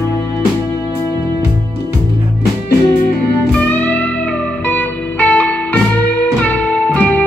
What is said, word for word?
(no speech)